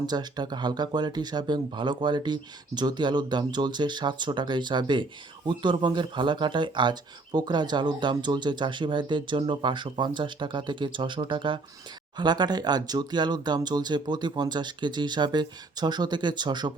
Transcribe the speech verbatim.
পঞ্চাশ টাকা হালকা কোয়ালিটি হিসাবে এবং ভালো কোয়ালিটি জ্যোতি আলুর দাম চলছে সাতশো টাকা হিসাবে। উত্তরবঙ্গের ফালাকাটায় আজ পোকরাজ আলুর দাম চলছে চাষি ভাইদের জন্য পাঁচশো পঞ্চাশ টাকা থেকে ছশো টাকা। ফালাকাটায় আজ জ্যোতি আলুর দাম চলছে প্রতি পঞ্চাশ কেজি হিসাবে ছশো থেকে ছশো